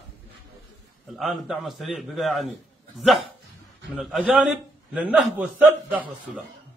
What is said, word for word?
الآن الدعم السريع بقى يعني زحف من الأجانب للنهب والسب داخل السودان.